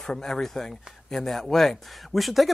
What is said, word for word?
from everything in that way. We should think